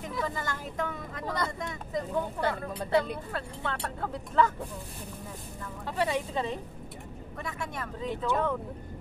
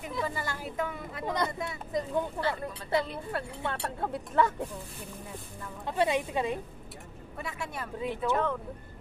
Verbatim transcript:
Simpa na lang itong ano na ta. Kung madali. Nagmatang kabit lang. Okay na. Apa na ito ka rin? Kuna kanya. Ito.